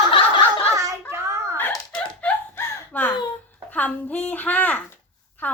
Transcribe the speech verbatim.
my god มาคำที่ห้า